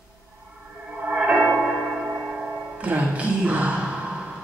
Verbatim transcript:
Tranquila.